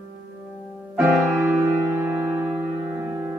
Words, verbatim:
(no speech)